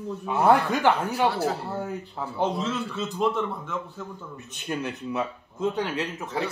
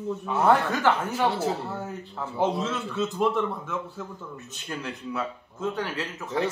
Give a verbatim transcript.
거지. 아 그래도 아니라고. 아이 참. 아 우리는 그 두 번 따르면 안 돼갖고 세 번 따르는. 미치겠네 정말. 구독자님 얘 좀 가르쳐.